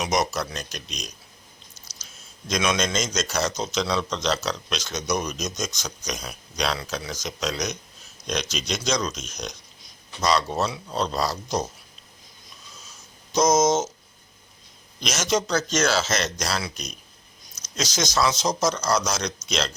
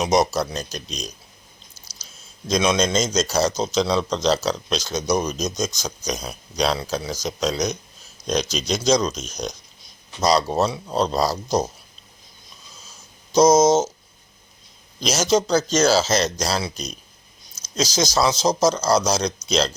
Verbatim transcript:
अनुभव करने के लिए। जिन्होंने नहीं देखा है तो चैनल पर जाकर पिछले दो वीडियो देख सकते हैं। ध्यान करने से पहले यह चीज़ें जरूरी है, भाग वन और भाग दो। तो यह जो प्रक्रिया है ध्यान की, इससे सांसों पर आधारित किया गया